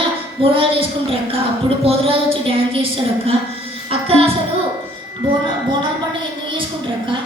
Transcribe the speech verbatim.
బోనాలు చేసుకుంటారు అక్క. అప్పుడు పోతురాజు వచ్చి డ్యాన్స్ చేస్తాడు అక్క. అక్క అసలు బోనా బోనాల పండుగ ఎందుకు చేసుకుంటారు అక్క?